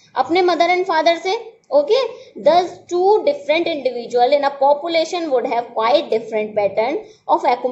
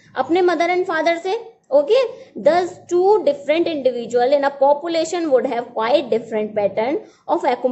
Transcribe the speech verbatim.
अपने mother and father से. Okay, thus two different individual in a population would have quite different pattern of accumulation